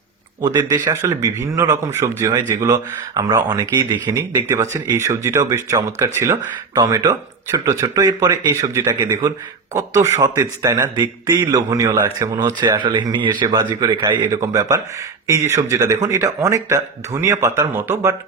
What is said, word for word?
ওদের দেশে আসলে বিভিন্ন রকম সবজি হয় যেগুলো আমরা অনেকেই দেখিনি। দেখতে পাচ্ছেন এই সবজিটাও বেশ চমৎকার ছিল, টমেটো ছোট্ট ছোট্ট। এরপরে এই সবজিটাকে দেখুন কত সতেজ, তাই না? দেখতেই লোভনীয় লাগছে, মনে হচ্ছে আসলে নিয়ে এসে ভাজি করে খাই এরকম ব্যাপার। এই যে সবজিটা দেখুন, এটা অনেকটা ধনিয়া পাতার মতো, বাট